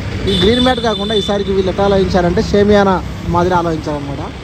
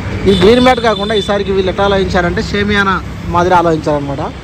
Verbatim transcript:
ఈ green mat కాకుండా ఈసారికి వీళ్ళు ఎట్లా ఆలోచించారంటే షేమియానా మాదిరి ఆలోచించారనమాట.